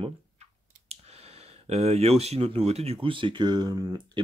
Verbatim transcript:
Euh, il y a aussi une autre nouveauté du coup, c'est que eh